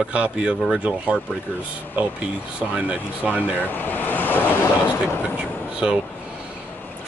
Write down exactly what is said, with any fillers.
A copy of original Heartbreakers L P signed that he signed there that he would let us take a picture. So